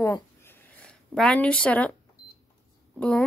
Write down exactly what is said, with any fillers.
Cool. Brand new setup. Boom.